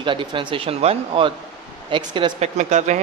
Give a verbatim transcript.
का differentiation one और x के रेस्पेक्ट में कर रहे हैं